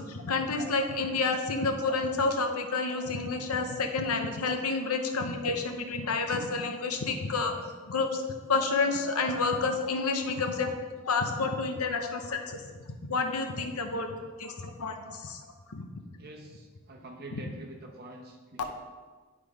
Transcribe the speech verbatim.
Countries like India, Singapore, and South Africa use English as second language, helping bridge communication between diverse linguistic uh, groups. For students and workers, English becomes a passport to international success. What do you think about these points? Yes, I completely agree with the points which